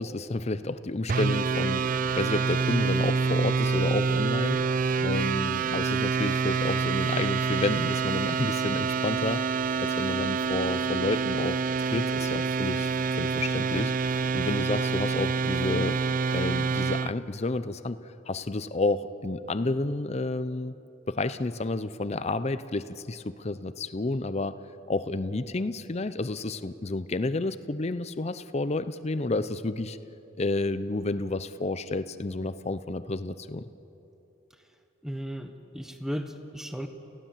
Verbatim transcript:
Das ist dann vielleicht auch die Umstellung von ich weiß nicht, ob der Kunde dann auch vor Ort ist oder auch online. Ähm, aber es ist natürlich vielleicht auch so in den eigenen vier Wänden ist man dann auch 'n bisschen entspannter, als wenn man dann vor vor Leuten auch tritt, ist ja auch völlig völlig verständlich. Und wenn du sagst, du hast auch diese ähm, diese Ang das wäre mal interessant. Hast du das auch in anderen, ähm, Bereichen, jetzt sagen wir so von der Arbeit, vielleicht jetzt nicht so Präsentation, aber auch in Meetings vielleicht? Also, ist das so so 'n generelles Problem, das du hast, vor Leuten zu reden, oder ist es wirklich, äh, nur, wenn du was vorstellst in so 'ner Form von 'ner Präsentation? Hm, ich würde schon